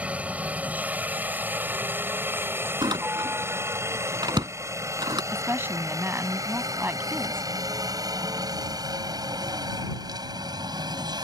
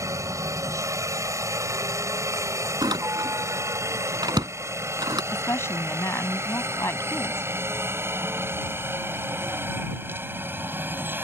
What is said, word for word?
Especially a man with luck like his.